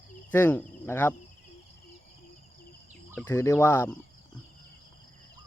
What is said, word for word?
ซึ่งนะครับถือได้ว่า